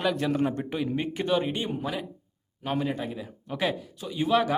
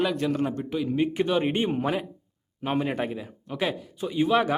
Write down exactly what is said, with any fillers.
ನಾಲ್ಕು ಜನರನ್ನ ಬಿಟ್ಟು ಇನ್ನು ಮಿಕ್ಕಿದವರು ಇಡೀ ಮನೆ ನಾಮಿನೇಟ್ ಆಗಿದೆ. ಓಕೆ, ಸೊ ಇವಾಗ